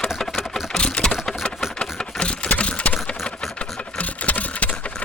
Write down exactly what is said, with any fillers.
(no speech)